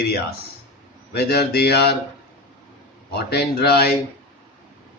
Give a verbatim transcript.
areas, whether they are hot and dry,